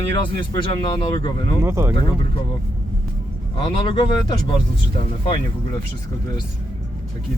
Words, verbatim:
Ani razu nie spojrzałem na analogowe, no, no tak, tak no. Odruchowo. A analogowe też bardzo czytelne, fajnie w ogóle wszystko to jest. Taki